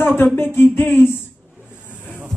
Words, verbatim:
Out to Mickey D's.